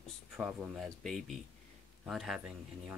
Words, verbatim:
problem as baby, not having any